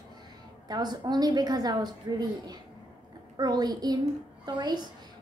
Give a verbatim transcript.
That was only because I was really early in the race.